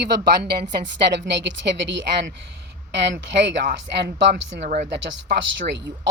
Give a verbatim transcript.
abundance instead of negativity and and chaos and bumps in the road that just frustrate you